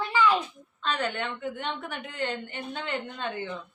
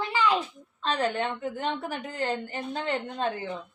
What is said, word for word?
അതല്ലേ നമുക്ക് ഇത് നമുക്ക് എന്നിട്ട് എന്നാ വരുന്നെന്ന് അറിയോ?